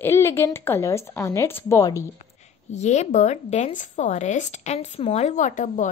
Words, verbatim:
elegant colors on its body. ये bird dense forest and small water bodies